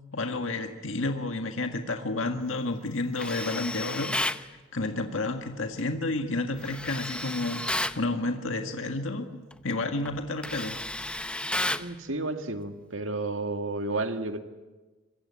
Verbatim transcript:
o algo por el estilo, porque imagínate estar jugando, compitiendo por el Balón de Oro con el temporada que está haciendo y que no te ofrezcan así como un aumento de sueldo, igual una falta de respeto. Sí, igual sí, pero igual yo creo